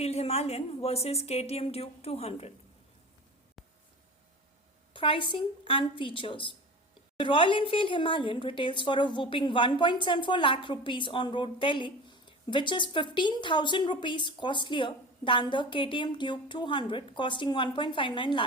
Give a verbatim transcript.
Himalayan versus K T M Duke two hundred. Pricing and features. The Royal Enfield Himalayan retails for a whopping one point seven four lakh rupees on road Delhi, which is fifteen thousand rupees costlier than the K T M Duke two hundred, costing one point five nine lakh.